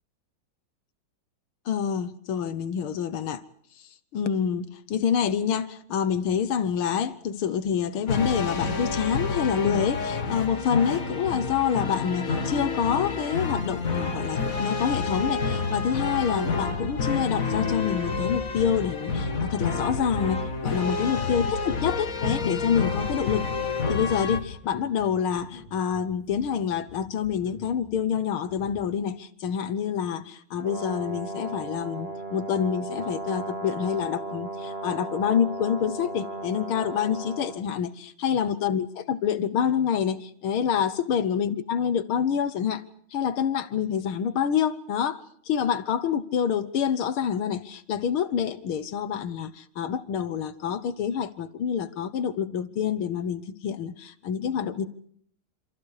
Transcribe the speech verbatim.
Ờ, rồi, mình hiểu rồi bạn ạ. Ừm, như thế này đi nha, ờ, mình thấy rằng là ấy, thực sự thì, à, cái vấn đề mà bạn cứ chán hay là lười ấy, ờ, một phần ấy cũng là do là bạn, à, chưa có cái hoạt động, ờ, gọi là, nó có hệ thống này, và thứ hai là bạn cũng chưa đặt ra cho mình một cái mục tiêu để, à, thật là rõ ràng này, gọi là, một cái mục tiêu thiết thực nhất ấy, đấy, để cho mình có cái động lực. Thì bây giờ đi, bạn bắt đầu là, à, tiến hành là đặt cho mình những cái mục tiêu nho nhỏ từ ban đầu đi này, chẳng hạn như là, à, bây giờ là mình sẽ phải làm một tuần mình sẽ phải t tập luyện hay là đọc, à, đọc được bao nhiêu cuốn cuốn sách để để nâng cao được bao nhiêu trí tuệ chẳng hạn này, hay là một tuần mình sẽ tập luyện được bao nhiêu ngày này, đấy, là sức bền của mình phải tăng lên được bao nhiêu chẳng hạn, hay là cân nặng mình phải giảm được bao nhiêu. Đó, khi mà bạn có cái mục tiêu đầu tiên rõ ràng ra này, là cái bước đệm để cho bạn là, à, bắt đầu là có cái kế hoạch và cũng như là có cái động lực đầu tiên để mà mình thực hiện, à, những cái hoạt động như